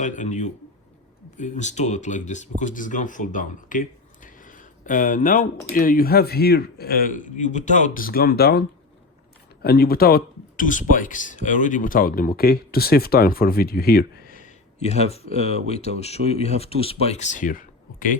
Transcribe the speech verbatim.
and you install it like this because this gun fall down. Okay, uh, now uh, you have here uh, you put out this gun down and you put out two spikes. I already put out them, okay, to save time for video. Here you have uh, wait, I will show you. You have two spikes here, okay,